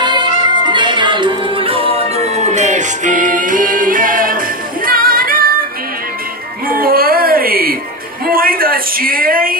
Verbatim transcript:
Nena Lulu nu ne știe. Nana. Măi, măi, dar ce